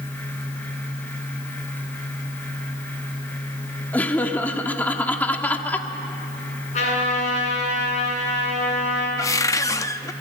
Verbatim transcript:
(no speech)